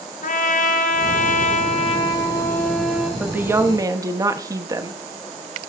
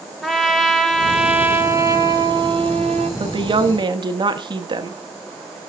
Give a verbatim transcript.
But the young man did not heed them.